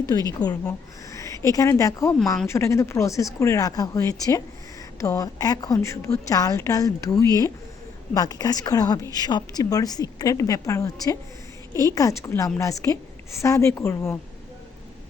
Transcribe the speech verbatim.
তৈরি করব। এখানে দেখো মাংসটা কিন্তু প্রসেস করে রাখা হয়েছে। তো এখন শুধু চাল টাল ধুয়ে বাকি কাজ করা হবে। সবচেয়ে বড় সিক্রেট ব্যাপার হচ্ছে এই কাজগুলো আমরা আজকে সাদে করব।